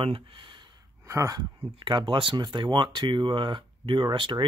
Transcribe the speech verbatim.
Huh, God bless them if they want to uh, do a restoration.